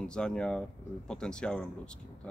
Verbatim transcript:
zarządzania potencjałem ludzkim.